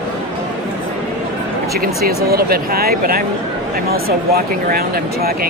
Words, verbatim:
which you can see is a little bit high, but I'm I'm also walking around, I'm talking.